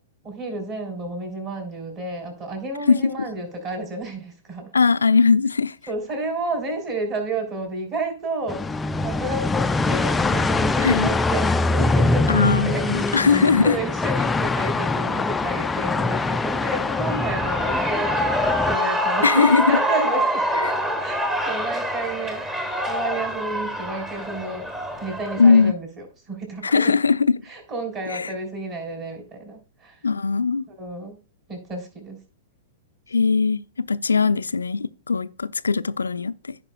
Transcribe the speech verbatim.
お昼全部もみじまんじゅうで、あと揚げもみじまんじゅうとかあるじゃないですか。あ、ありますね。そう、それも全種類食べようと思って、意外と油っこくて美味しいっていうのを知ってて、それを一緒に食べてみたりしてました。で、今回あの、油っこくなってるやつも使ったんですけど、そう、毎回ね、たまに遊びに来て、毎回その、ネタにされるんうん。ですよ。そういうところ。今回は食べ過ぎないでね、みたいな。ああ。うん、めっちゃ好きです。へえ、やっぱ違うんですね。一個一個作るところによって。